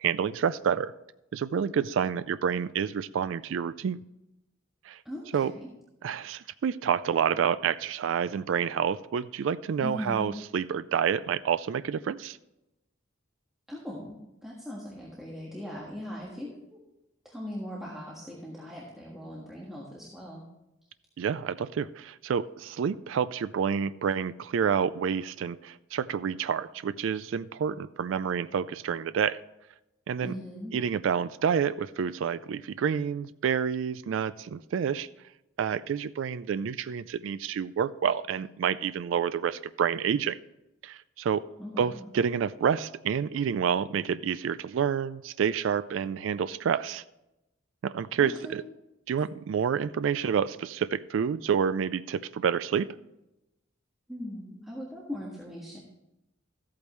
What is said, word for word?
Handling stress better is a really good sign that your brain is responding to your routine. So, Okay. since we've talked a lot about exercise and brain health, would you like to know how Hmm. sleep or diet might also make a difference? Oh, that sounds like a great idea. Yeah, if you could tell me more about how sleep and diet play a role in brain health as well. Yeah, I'd love to. So, sleep helps your brain brain clear out waste and start to recharge, which is important for memory and focus during the day. And then Hmm. eating a balanced diet with foods like leafy greens, berries, nuts, and fish uh, gives your brain the nutrients it needs to work well and might even lower the risk of brain aging. So, Oh, both wow. getting enough rest and eating well make it easier to learn, stay sharp, and handle stress. Now, I'm curious, uh, Okay. do you want more information about specific foods or maybe tips for better sleep? Hmm. I would love more information.